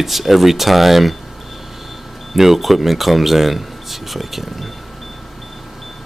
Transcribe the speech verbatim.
It's every time new equipment comes in. Let's see if I can